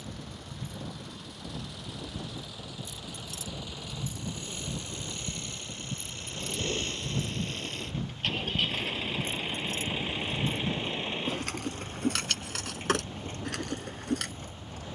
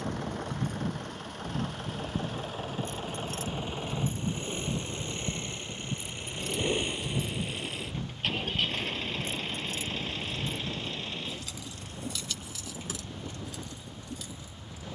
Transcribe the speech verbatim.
(no speech)